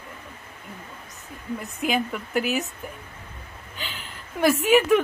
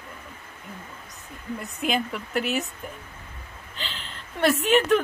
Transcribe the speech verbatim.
Me siento triste. Me siento